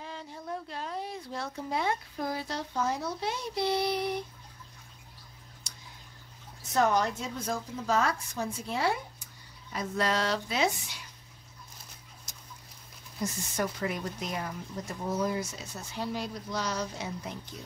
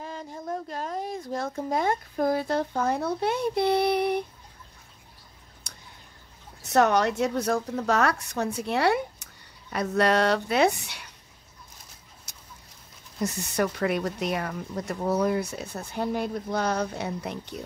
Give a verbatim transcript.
And hello guys, welcome back for the final baby. So all I did was open the box once again. I love this. This is so pretty with the um with the rollers. It says handmade with love and thank you.